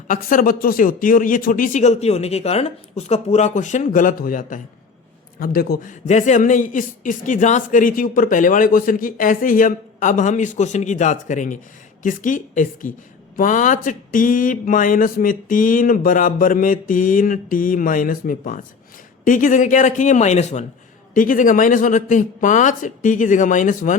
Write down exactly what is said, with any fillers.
अक्सर बच्चों से होती है और ये छोटी सी गलती होने के कारण उसका पूरा क्वेश्चन गलत हो जाता है। अब देखो जैसे हमने इस इसकी जांच करी थी ऊपर पहले वाले क्वेश्चन की, ऐसे ही हम अब हम इस क्वेश्चन की जांच करेंगे। किसकी? इसकी। पाँच टी माइनस में तीन बराबर में तीन टी माइनस में पाँच। टी की जगह क्या रखेंगे? Minus one. टी की जगह माइनस वन रखते हैं, पाँच टी की जगह माइनस वन